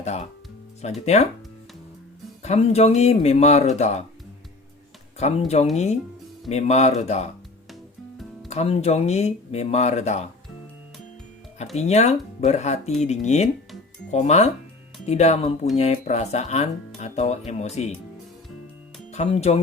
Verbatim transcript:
Selanjutnya, 감정이 메마르다. 감정이 메마르다. 감정이 메마르다. Artinya berhati dingin, koma, tidak mempunyai perasaan atau emosi. 감정이